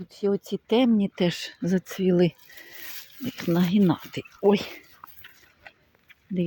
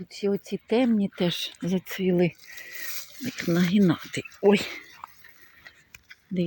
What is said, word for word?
Ці оці темні теж зацвіли, як нагинати. Ой!